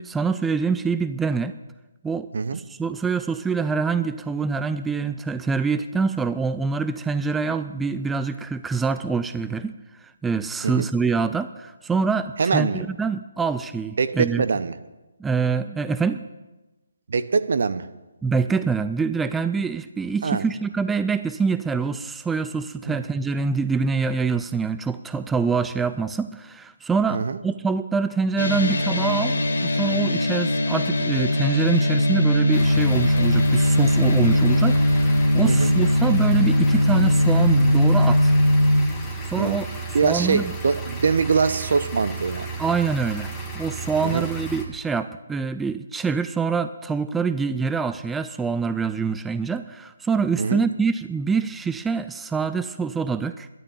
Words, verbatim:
Sana söyleyeceğim şeyi bir dene. O Hı hı. so soya sosuyla herhangi tavuğun herhangi bir yerini te terbiye ettikten sonra o onları bir tencereye al, bir birazcık kı kızart o şeyleri, eee, Hı sı hı. sıvı yağda. Sonra Hemen mi? tencereden al şeyi, eee, Bekletmeden mi? eee, e efendim? Bekletmeden mi? Bekletmeden, di direkt yani bir bir iki iki üç Ha. dakika be beklesin yeterli. O soya sosu te tencerenin di dibine ya yayılsın yani çok ta tavuğa şey yapmasın. Hı Sonra hı. o tavukları tencereden bir tabağa al. Sonra o içeris artık, eee, tencerenin içerisinde böyle bir şey olmuş olacak, bir sos o olmuş olacak. O Hı hı. sosa böyle bir iki tane soğan doğra at. Sonra o Biraz soğanları şey, do demi-glace sos mantığı yani. Aynen öyle. O Hı hı. soğanları böyle bir şey yap, eee, bir çevir. Sonra tavukları ge geri al şeye, soğanlar biraz yumuşayınca. Sonra Hı hı. üstüne bir bir şişe sade so soda dök.